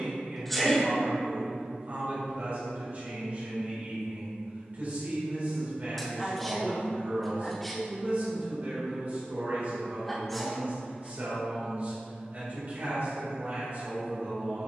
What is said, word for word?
Yes, tomorrow I would pleasant to change in the evening to see missus Vandy's fallen Achoo. curls, to Achoo. listen to their little stories about the Achoo. women's salons, and to cast a glance over the lawn